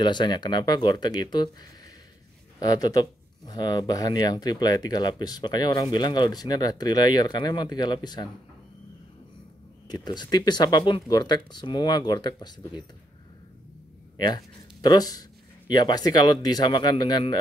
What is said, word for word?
Jelasannya kenapa Gore-Tex itu uh, tetap uh, bahan yang triple layer, tiga lapis. Makanya orang bilang kalau di sini adalah three layer karena memang tiga lapisan. Gitu. Setipis apapun Gore-Tex, semua Gore-Tex pasti begitu. Ya. Terus ya pasti kalau disamakan dengan